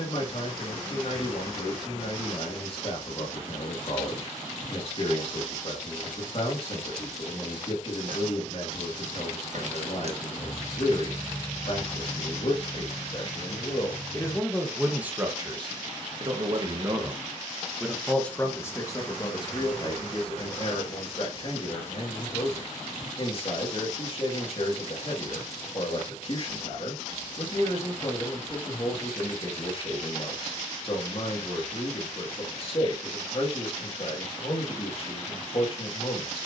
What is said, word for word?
My time from nineteen ninety-one to eighteen ninety-nine on the staff of Arthur County College, an experience as a freshman with profound sympathy for the many gifted and brilliant men who have decided to spend their lives in the most dreary, thankless, and worst-paid profession in the world. It is one of those wooden structures. I don't know whether you know them. With a false front that sticks up above its real height and gives it an air at once rectangular and imposing. Inside, there are two shaving chairs of the heavier, or electrocution pattern, with meters in front of them and pigeonholes with individual shaving notes. So mind where it bleeded for its own sake is a arduous contrivance only to be achieved in fortunate moments.